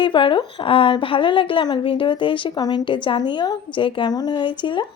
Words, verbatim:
পারো। আর ভালো লাগলে আমার ভিডিওতে এসে কমেন্টে জানিও যে কেমন হয়েছিল।